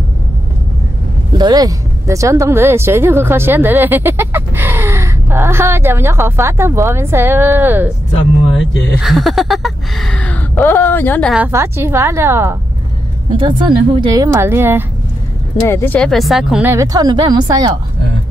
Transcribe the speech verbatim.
tới đây để cho tông tới sửa cho khó xén tới đây giờ mình nhớ khó phát tao bỏ mình xe chăm rồi chị ô nhớ để phát chi phát rồi mình tôi cho nó hú giấy mà liền này tí chế phải sai khủng này với thôn nó bé muốn sai rồi